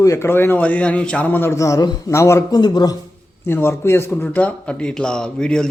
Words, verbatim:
ఎక్కడ పోయినా అది అని చాలా మంది అడుగుతున్నారు. నా వర్క్ ఉంది బ్రో, నేను వర్క్ చేసుకుంటుంటా, అటు ఇట్లా వీడియోలు